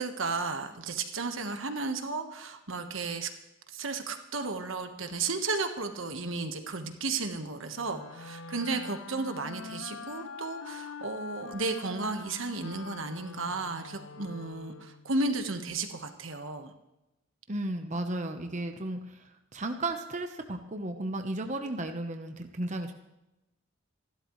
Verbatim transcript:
가 이제 직장 생활을 하면서 막 이렇게 스 스트레스 극도로 올라올 때는 신체적으로도 이미 인제 그걸 느끼시는 거라서 굉장히 걱정도 많이 되시고 또 어 '내 건강에 이상이 있는 건 아닌가.' 이렇게 뭐 고민도 좀 되실 것 같아요. 음 맞아요. 이게 좀 잠깐 스트레스 받고 뭐 '금방 잊어버린다.' 이러면은 되 굉장히